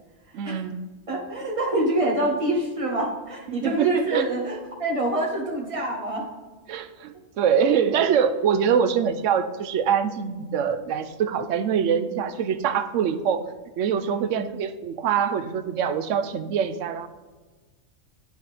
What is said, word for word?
嗯，那你这个也叫避世吗？你这不就是那种方式度假吗？对，但是我觉得我是很需要就是安安静静的来思考一下，因为人一下确实乍富了以后，人有时候会变得特别浮夸，或者说怎么样，我需要沉淀一下，然后